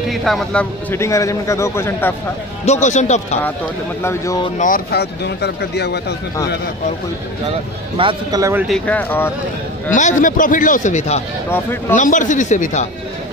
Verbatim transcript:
ठीक था, मतलब सीटिंग अरेंजमेंट का दो क्वेश्चन टफ था। दो क्वेश्चन टफ था हाँ, तो मतलब जो नॉर्थ था तो दोनों तरफ का दिया हुआ था उसमें हाँ। था और कोई ज़्यादा मैथ का लेवल ठीक है और मैथ में प्रॉफिट लॉस से भी था, प्रॉफिट नंबर सीरीज से भी था।